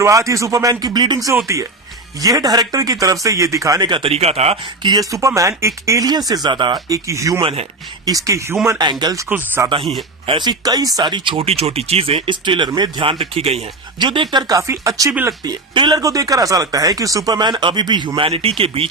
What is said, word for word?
शुरुआत ही सुपरमैन की ब्लीडिंग से होती है। यह डायरेक्टर की तरफ से यह दिखाने का तरीका था कि यह सुपरमैन एक एलियन से ज्यादा एक ह्यूमन है, इसके ह्यूमन एंगल्स कुछ ज्यादा ही हैं। ऐसी कई सारी छोटी छोटी चीजें इस ट्रेलर में ध्यान रखी गई हैं, जो देखकर काफी अच्छी भी लगती है। ट्रेलर को देखकर ऐसा लगता है कि सुपरमैन अभी भी ह्यूमैनिटी के बीच